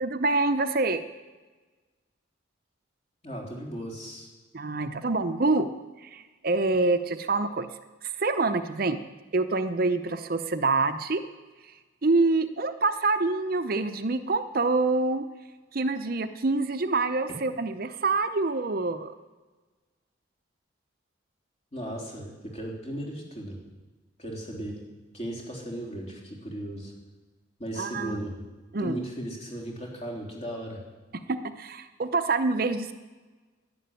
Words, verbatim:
Tudo bem, e você? Ah, tô de boas. Ah, então tá bom. Gu, é, deixa eu te falar uma coisa. Semana que vem eu tô indo aí pra sua cidade e um passarinho verde me contou que no dia quinze de maio é o seu aniversário. Nossa, eu quero, primeiro de tudo, quero saber quem é esse passarinho verde, fiquei curioso. Mas segundo, tô muito Hum. feliz que você vai vir pra cá, meu, que da hora. O passarinho verde